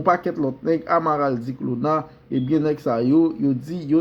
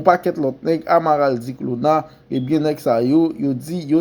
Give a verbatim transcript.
paquet l'autre nèg amaral dit clona et bien nèg ça yo yo dit yo